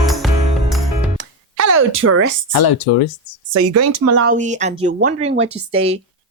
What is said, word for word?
Hello, tourists. Hello, tourists. So you're going to Malawi and you're wondering where to stay.